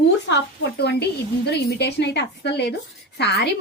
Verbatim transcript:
Pure soft పట్టు అండి. ఇందులో ఇమిటేషన్ అయితే అస్సలు లేదు. సారీ